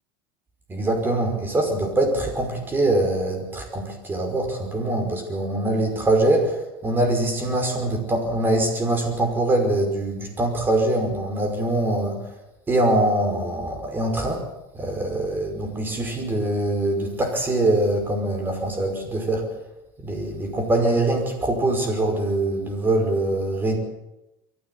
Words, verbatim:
Exactement. Et ça, ça doit pas être très compliqué, euh, très compliqué à avoir, tout simplement, parce qu'on a les trajets, on a les estimations de temps, on a l'estimation temporelle euh, du, du temps de trajet en, en avion euh, et en, et en train. Euh, donc il suffit de, de taxer, euh, comme la France a l'habitude de faire, les, les compagnies aériennes qui proposent ce genre de, de vol euh, réduit